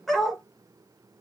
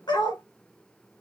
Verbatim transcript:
(no speech)